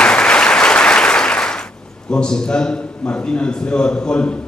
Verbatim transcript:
Concejal Martín Alfredo Arjol.